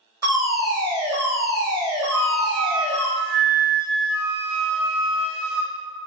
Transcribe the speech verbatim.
(no speech)